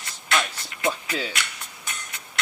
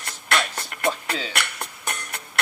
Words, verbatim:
Ice bucket.